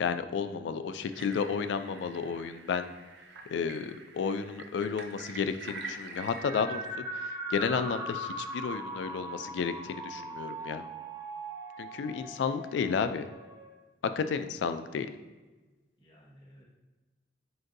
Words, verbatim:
Yani olmamalı, o şekilde oynanmamalı o oyun. Ben, eee, o oyunun öyle olması gerektiğini düşünmüyorum. Ya, hatta daha doğrusu genel anlamda hiçbir oyunun öyle olması gerektiğini düşünmüyorum ya. Çünkü insanlık değil abi. Hakikaten insanlık değil. Yani evet.